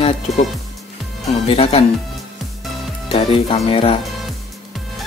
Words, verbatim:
cukup mengembirakan dari kamera